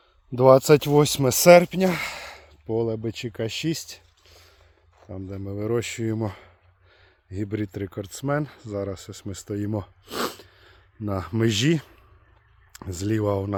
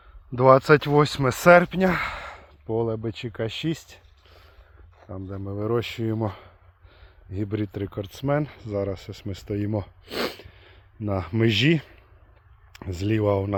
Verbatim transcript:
двадцять восьме серпня, поле Б Ч К шість, там де ми вирощуємо гібрид рекордсмен. Зараз ось ми стоїмо на межі, зліва у нас